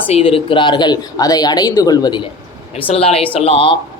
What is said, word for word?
செய்திருக்கிறார்கள் அதை அடைந்து கொள்வதில்லை. நபி ஸல்லல்லாஹு அலைஹி வஸல்லம்